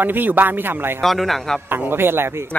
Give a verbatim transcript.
ตอนนี้พี่อยู่บ้านพี่ทำอะไรครับนอนดูหนังครับหนังประเภทอะไรพี่